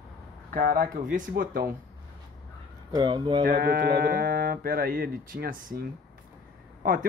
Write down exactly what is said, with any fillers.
Caraca, eu vi esse botão. É, não é lá do outro lado, não? Pera aí, ele tinha assim. Ó, tem